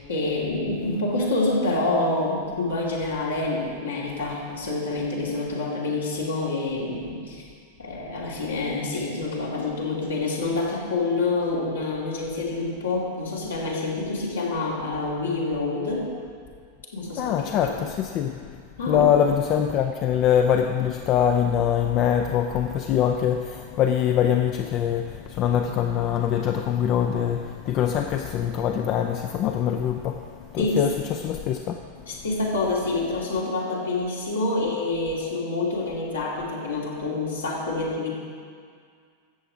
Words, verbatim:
E un po' costoso, però poi in generale merita, assolutamente mi sono trovata benissimo e eh, alla fine sì, mi sono trovata molto molto bene. Sono andata con una- un'agenzia di gruppo, non so se l'hai mai sentito, si chiama uh, We Road, non so se Ah, l'hai... certo, sì, sì. La, la Ah, vedo sempre anche nelle varie pubblicità in, in metro, comunque sì, ho anche vari, vari amici che sono andati con, hanno viaggiato con We Road e dicono sempre che si sono trovati bene, si è formato un bel gruppo. Tu ti è sì, successo lo stesso? stessa cosa, sì, mi tro- sono trovata benissimo e sono molto organizzati perché mi hanno fatto un sacco di attività